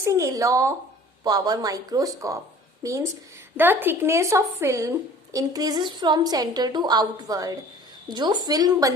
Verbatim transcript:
A low power microscope means the thickness of film increases from center to outward. जो film